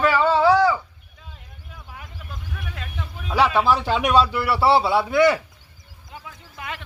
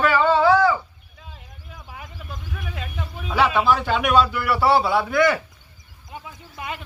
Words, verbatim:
અલા તમારી ચારની વાત જોઈ રહ્યો તો ભલા આદમી.